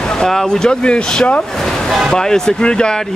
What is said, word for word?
Uh, we just been shot by a security guard.